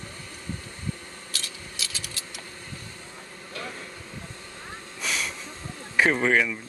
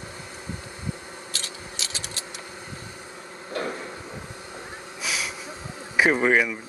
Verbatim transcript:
КВН.